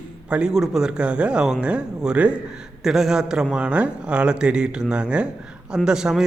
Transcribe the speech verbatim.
பலி கொடுப்பதற்காக அவங்க ஒரு திடகாத்திரமான ஆளை தேடிகிட்டு இருந்தாங்க. அந்த சமயம்